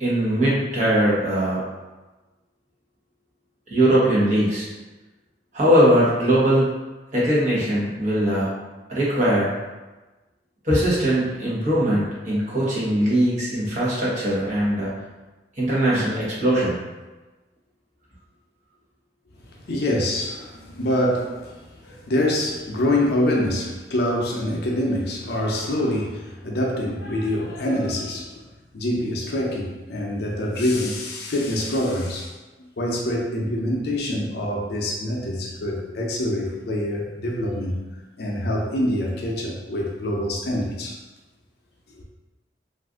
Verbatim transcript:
in mid-tier uh, European leagues. However, global recognition will uh, require persistent improvement in coaching, leagues, infrastructure, and uh, international explosion. Yes, but there's growing awareness. Clubs and academics are slowly adopting video analysis, G P S tracking, and data driven fitness programs. Widespread implementation of these methods could accelerate player development and help India catch up with global standards.